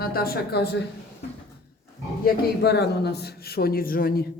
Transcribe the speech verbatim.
Наташа каже, який баран у нас Шоні Джоні.